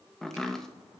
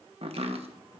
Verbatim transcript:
(no speech)